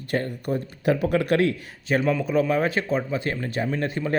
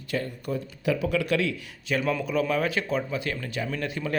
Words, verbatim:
ધરપકડ કરી જેલમાં મોકલવામાં આવ્યા છે. કોર્ટમાંથી એમને જામીન નથી મળ્યા.